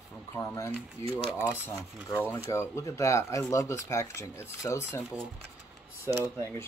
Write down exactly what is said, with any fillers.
from Carmen. You are awesome. From Girl and a Goat. Look at that. I love this packaging. It's so simple. So thing.